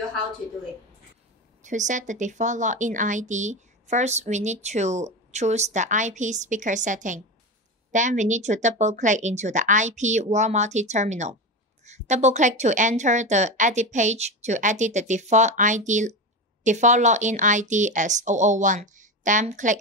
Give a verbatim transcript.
How to do it? To set the default login I D, first we need to choose the I P speaker setting. Then we need to double-click into the I P World Multi-Terminal. Double-click to enter the edit page to edit the default I D, default login I D as zero zero one. Then click